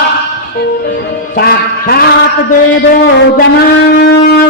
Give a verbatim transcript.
साक्षात देवो जना